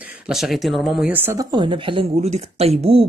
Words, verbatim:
لا شغيتي نورمالمون هي الصدقه، وهنا بحال نقولوا ديك الطيبوب